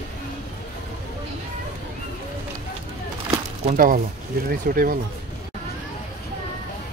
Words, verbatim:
কোনটা ভালো? যেটা নিচ্ছি ওটাই ভালো।